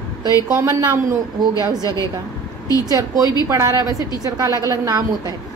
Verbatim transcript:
तो ये कॉमन नाम हो गया उस जगह का। टीचर, कोई भी पढ़ा रहा है, वैसे टीचर का अलग अलग नाम होता है,